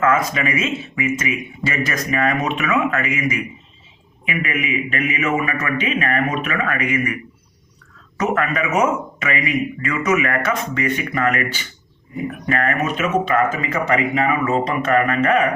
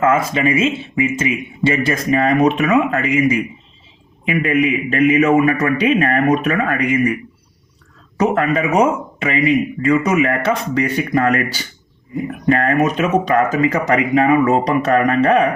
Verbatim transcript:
Asked అనేది V three judges న్యాయమూర్తులను అడిగింది. In Delhi ఢిల్లీలో ఉన్నటువంటి న్యాయమూర్తులను అడిగింది. To undergo training due to lack of basic knowledge న్యాయమూర్తులకు ప్రాథమిక పరిజ్ఞానం లోపం కారణంగా